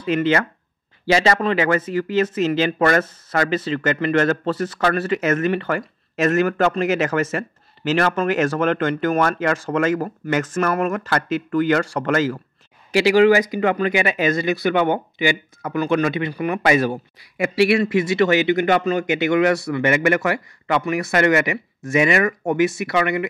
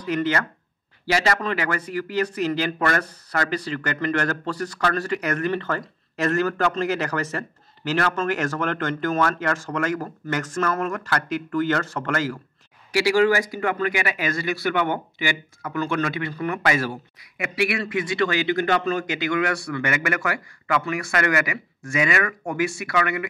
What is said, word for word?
India ইয়াতে আপোনালোকে দেখুৱাইছে U P S C Indian forest service requirement দুহেজাৰ পঁচিছ কাৰণে যিটো এজ লিমিট হয় এজ লিমিটটো আপোনালোকে দেখাইছে মিনিমাম আপোনালোকে এজ হ'বলৈ টুৱেণ্টি ওৱান ইয়াৰ্ছ হ'ব লাগিব মেক্সিমাম আপোনালোকৰ থাৰ্টি টু ইয়াৰ্ছ হ'ব লাগিব কেটেগৰী ৱাইজ কিন্তু আপোনালোকে এটা এজ লিষ্ট পাব তো ইয়াত আপোনালোকৰ নটিফিকেশ্যন পাই যাব এপ্লিকেশ্যন ফিজ যিটো হয় এইটো কিন্তু আপোনালোকৰ কেটেগৰী ৱাইজ বেলেগ বেলেগ হয় তো আপোনালোকে চাই লওক ইয়াতে জেনেৰেল অ' বি চি কাৰণে কিন্তু